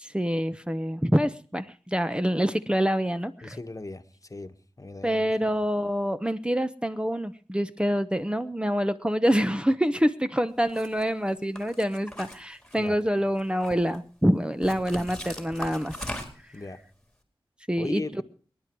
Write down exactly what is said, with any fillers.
Sí, fue, pues, bueno, ya el, el ciclo de la vida, ¿no? El ciclo de la vida, sí, a mí también me parece. Pero mentiras, tengo uno. Yo es que dos de, no, mi abuelo, como ya se fue, yo estoy contando uno de más y no, ya no está. Tengo Ya, solo una abuela, la abuela materna nada más. ya. Sí, ¿y Oye, tú?